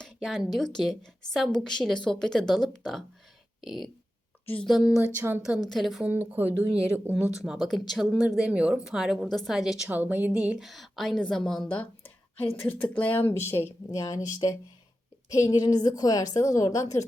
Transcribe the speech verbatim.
Yani diyor ki sen bu kişiyle sohbete dalıp da e, cüzdanını, çantanı, telefonunu koyduğun yeri unutma. Bakın çalınır demiyorum. Fare burada sadece çalmayı değil, aynı zamanda hani tırtıklayan bir şey. Yani işte peynirinizi koyarsanız oradan tırtıklar.